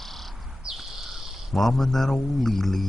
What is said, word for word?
Mom and that old Lily.